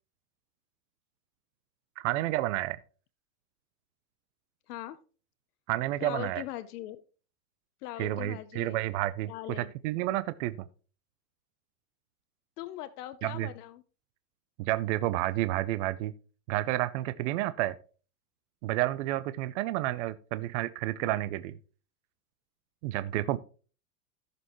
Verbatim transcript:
खाने में क्या बनाया है? हाँ, खाने में क्या फ्लावर बनाया की है? भाजी है, फ्लावर फिर की वही भाजी फिर है, वही भाजी, दाल कुछ है। अच्छी चीज़ नहीं बना सकती तू? तुम बताओ जब क्या दे बनाऊं? जब देखो भाजी, भाजी, भाजी। घर का राशन क्या फ्री में आता है? बाज़ार में तुझे और कुछ मिलता नहीं बनाने सब्ज़ी खरी खरीद के लाने के लिए? जब देखो